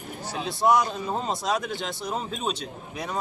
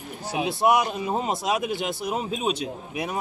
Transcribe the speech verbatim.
اللي صار انه هم صيادله جاي يصيرون بالوجه بينما